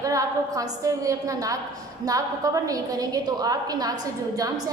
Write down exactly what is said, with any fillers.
अगर आप लोग खांसते हुए अपना नाक नाक को कवर नहीं करेंगे तो आपकी नाक से जो जर्म्स